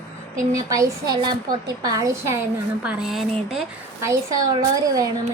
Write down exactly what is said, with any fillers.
പിന്നെ പൈസ എല്ലാം പൊട്ടി പാളിശായെന്നാണ് പറയാനായിട്ട്. പൈസ ഉള്ളവർ വേണം